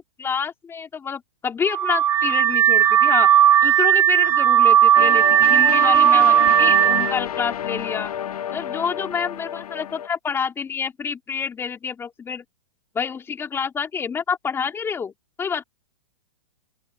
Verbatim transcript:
Class में तो मतलब कभी अपना पीरियड नहीं छोड़ती थी। हाँ, दूसरों के पीरियड जरूर लेती ले लेती थी। हिंदी वाली मैम आती थी तो उनका क्लास ले लिया। मतलब जो जो मैम मेरे को ऐसा लगता था पढ़ाती नहीं है, फ्री पीरियड दे देती है अप्रोक्सीमेट, भाई उसी का क्लास आके, मैम आप पढ़ा नहीं रहे हो, कोई बात